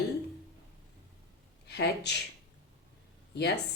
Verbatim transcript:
H S